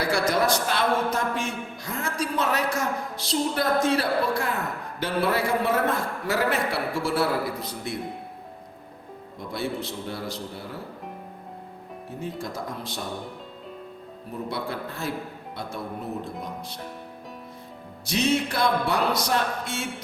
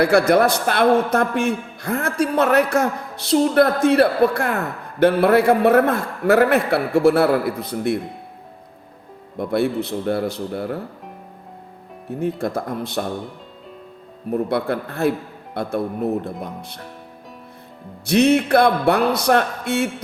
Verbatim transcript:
Mereka jelas tahu, tapi hati mereka sudah tidak peka dan mereka meremeh, meremehkan kebenaran itu sendiri. Bapak, Ibu, saudara-saudara, ini kata Amsal merupakan aib atau noda bangsa. Jika bangsa itu